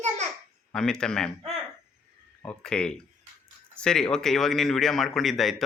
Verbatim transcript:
Amita ma'am. Okay ಸರಿ, okay. ಇವಾಗ ನೀನು ವಿಡಿಯೋ ಮಾಡ್ಕೊಂಡಿದ್ದಾಯ್ತು.